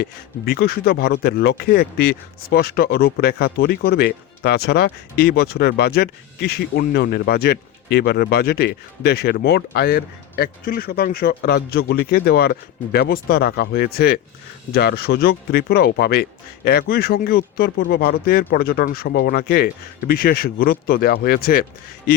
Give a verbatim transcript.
বিকশিত ভারতের লক্ষ্যে একটি স্পষ্ট রূপরেখা তৈরি করবে। তাছাড়া এই বছরের বাজেট কৃষি উন্নয়নের বাজেট। এবারের বাজেটে দেশের মোট আয়ের একচল্লিশ শতাংশ রাজ্যগুলিকে দেওয়ার ব্যবস্থা রাখা হয়েছে, যার সুযোগ ত্রিপুরাও পাবে। একই সঙ্গে উত্তর পূর্ব ভারতের পর্যটন সম্ভাবনাকে বিশেষ গুরুত্ব দেওয়া হয়েছে।